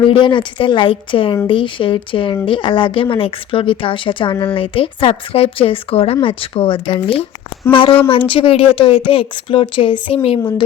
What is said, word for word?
Video నచ్చితే like చేయండి, share చేయండి. అలాగే మన ఎక్స్ప్లోర్ విత్ ఆశా ఛానల్ అయితే సబ్స్క్రైబ్ చేసుకోవడం మర్చిపోవద్దండి. మరో మంచి వీడియోతో అయితే ఎక్స్ప్లోర్ చేసి మీ ముందు